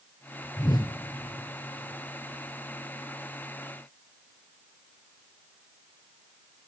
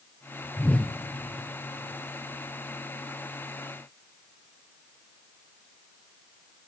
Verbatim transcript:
(no speech)